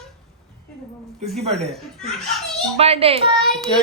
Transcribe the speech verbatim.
किसकी बर्थडे है? बर्थडे